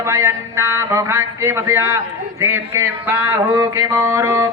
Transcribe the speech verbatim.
वयन्ना मुखं किमसया सेत्कें बाहु किमोरो